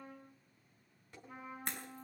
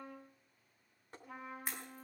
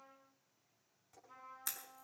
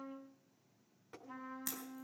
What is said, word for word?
(no speech)